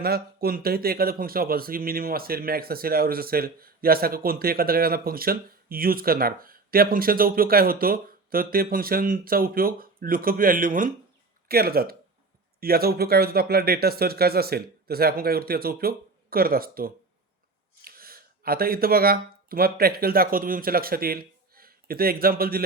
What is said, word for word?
ना कोणतंही ते एखादं फंक्शन वापरतात, जसं की मिनिमम असेल, मॅक्स असेल, ॲव्हरेज असेल, यासारखं कोणतंही एखादं काय करणार फंक्शन यूज करणार. त्या फंक्शनचा उपयोग काय होतो, तर ते फंक्शनचा उपयोग लुकअप व्हॅल्यू म्हणून केला जातो. याचा उपयोग काय होतो, आपला डेटा सर्च करायचा असेल तसं आपण काय करतो, याचा उपयोग करत असतो. आता इथं बघा तुम्हाला प्रॅक्टिकल दाखवतो, तुमच्या लक्षात येईल. इथं एक्झाम्पल दिलं